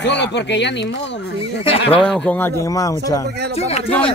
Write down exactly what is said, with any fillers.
Solo porque ya ni modo, man. Probemos con alguien más, muchachos.